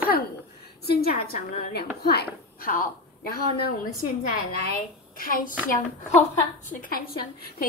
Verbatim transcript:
换我，身价涨了两块。好，然后呢，我们现在来开箱，好吧？是开箱，可以。